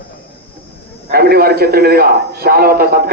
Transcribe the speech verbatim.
committee వారి చేతుల మీదుగా శాలువతో సత్కారం